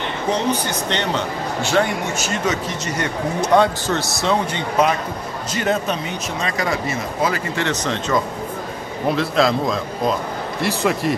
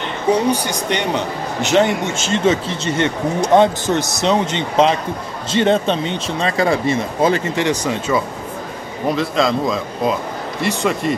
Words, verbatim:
com um sistema já embutido aqui de recuo, absorção de impacto diretamente na carabina. Olha que interessante, ó. Vamos ver, ah, não é, ó. Isso aqui